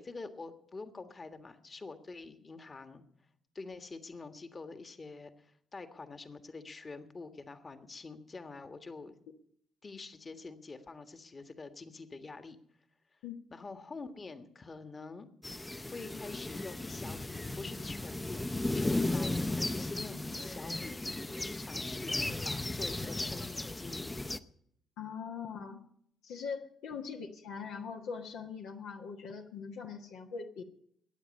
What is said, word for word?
这个我不用公开的嘛，就是我对银行、对那些金融机构的一些贷款啊什么之类，全部给它还清，这样来我就第一时间先解放了自己的这个经济的压力。嗯然后后面可能会开始用一小笔，不是全部全来，但是先用一小笔去尝试啊做一个生意的经营。啊，其实用这笔钱然后做生意的话，我觉得可能赚的钱会比